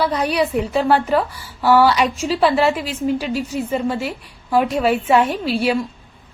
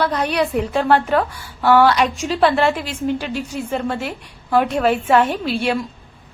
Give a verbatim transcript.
घाई असेल तर मात्र ऍक्च्युली पंधरा ते वीस मिनिटं डीप फ्रीझर मध्ये ठेवायचं आहे मीडियम